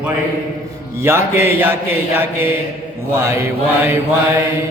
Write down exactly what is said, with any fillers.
Why? Yake, yake, yake. Why, why, why?